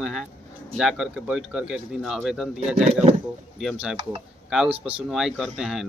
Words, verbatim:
हैं, जा कर के बैठ कर के एक दिन आवेदन दिया जाएगा उनको डीएम साहब को, का उस पर सुनवाई करते हैं।